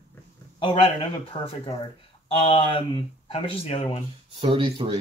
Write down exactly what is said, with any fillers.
Oh, right, I don't have a perfect guard. Um, how much is the other one? thirty-three.